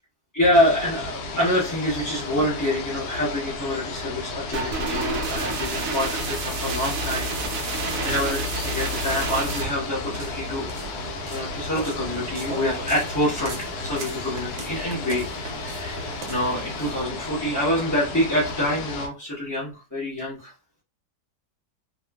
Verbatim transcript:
Yeah, and uh, another thing is which is volunteering. You know, helping in community service activities. You know, uh, has been important for for a long time. Whenever we get the time or we have the opportunity to uh, to serve the community, we are at forefront serving the community in any way. You know, in two thousand fourteen, I wasn't that big at the time. You know, still young, very young.